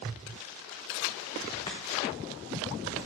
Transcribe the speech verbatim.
(no speech)